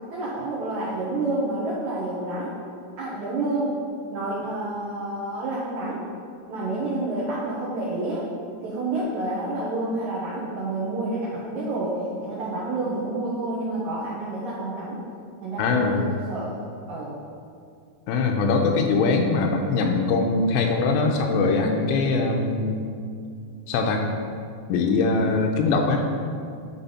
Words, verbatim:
Tức là có một loài ảnh lưỡng lương nó rất là hiếu thắng. Ảnh lưỡng lương nói uh, là rắn, mà nếu như người bắt mà không để ý thì không biết là nó là lương hay là rắn, và người mua thì chắc không biết rồi, thì người ta bán lương thì cũng mua thôi, nhưng mà có khả năng đấy là con rắn, nên là À, sợ. Ờ. à hồi đó có cái vụ án mà bắt nhầm con hai con đó đó, xong rồi ăn cái ờ, sao ta, bị ờ, trúng độc á.